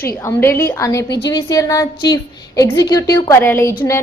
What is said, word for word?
શ્રી અમરેલી અને પીજીવીસીએલના chief executive કાર્યાલય ઇજનેર